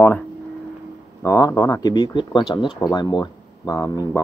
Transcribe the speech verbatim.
này. Đó, đó là cái bí quyết quan trọng nhất của bài mồi và mình bảo